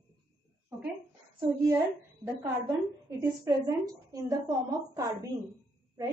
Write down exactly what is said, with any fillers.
Okay, so here the carbon, it is present in the form of carbene, right?